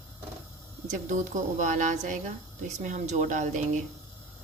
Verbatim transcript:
जब दूध को उबाल आ जाएगा तो इसमें हम जौ डाल देंगे।